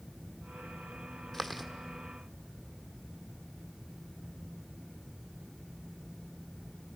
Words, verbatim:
(no speech)